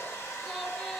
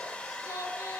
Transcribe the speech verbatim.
(no speech)